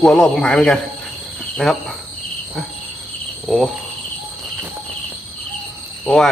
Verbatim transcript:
กลัวรอบผมหายเหมือนกันนะครับโอ้เพราะว่า